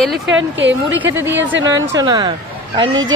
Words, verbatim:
এলিফ্যান্টকে মুড়ি খেতে দিয়েছে নয়ন সোনা আর নিজে